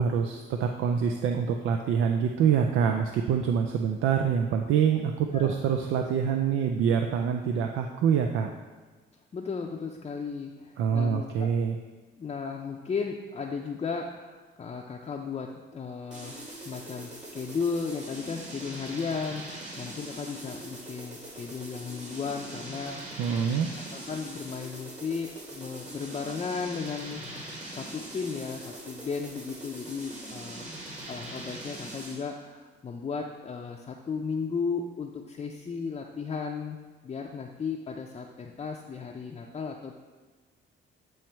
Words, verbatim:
harus tetap konsisten untuk latihan gitu ya, Kak? Meskipun cuma sebentar, yang penting aku terus-terus latihan nih biar tangan tidak kaku ya, Kak? Betul betul sekali. Oh, Dan oke. Nah, mungkin ada juga, eee, Kakak buat, eee, semacam schedule yang tadi kan schedule harian. Nah, mungkin Kakak bisa bikin schedule yang mingguan karena Mhm. Kakak kan bermain musik be berbarengan dengan satu tim ya, satu band begitu. Jadi, eee, alangkah baiknya Kakak juga membuat, eee, satu minggu untuk sesi latihan biar nanti pada saat pentas di hari Natal atau